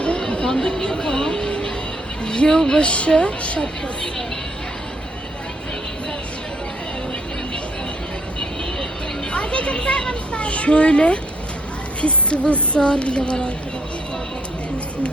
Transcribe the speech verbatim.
Kapandık ya Kaan. Yılbaşı şapkası. Şöyle Festivals bile var arkadaşlar.